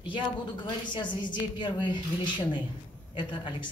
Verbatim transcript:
Я буду говорить о звезде первой величины. Это Александр.